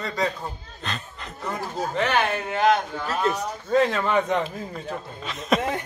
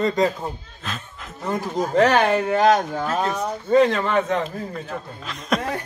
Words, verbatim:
Wewe back home. I want to go back. Wewe nyamaza, mimi nimechoka.